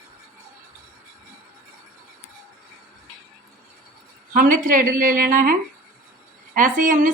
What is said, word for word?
हमने थ्रेड ले लेना है, ऐसे ही हमने